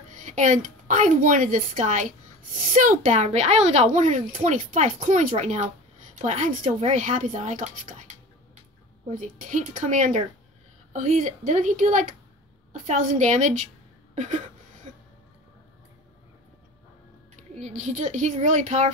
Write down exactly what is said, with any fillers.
And I wanted this guy so badly. I only got one hundred twenty-five coins right now. But I'm still very happy that I got this guy. Where's he? Tank Commander. Oh, he's... Doesn't he do like a thousand damage? he just, he's really powerful.